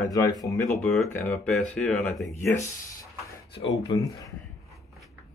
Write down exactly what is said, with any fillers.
I drive from Middelburg and I pass here and I think, yes, it's open.